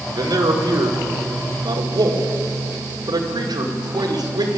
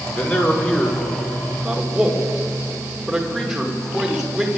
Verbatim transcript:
Then there appeared, not a wolf, but a creature quite as wicked